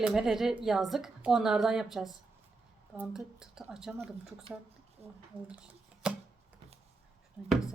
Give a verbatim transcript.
Kelimeleri yazdık. Onlardan yapacağız. Bandı açamadım. Çok sert oldu. Şuradan